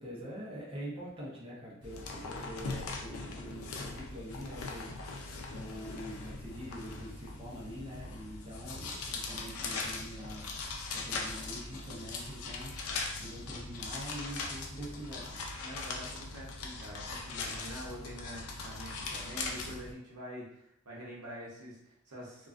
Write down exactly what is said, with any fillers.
É, é importante, né, cara, ter o público ali, né, o pedido se forma ali, né, então, principalmente na internet, então, o terminal e o decisão. Agora, fica assim, cara, terminar ou terminar depois a gente vai, vai relembrar esses, essas